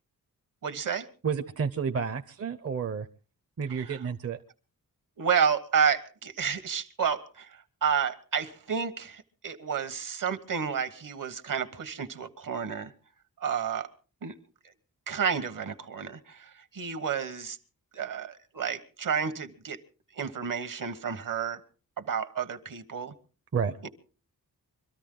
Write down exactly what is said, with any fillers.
What'd you say? Was it potentially by accident or maybe you're getting into it? Well, uh, well, uh, I think it was something like he was kinda pushed into a corner, uh, n kind of in a corner. He was, uh, like, trying to get information from her about other people. Right. Y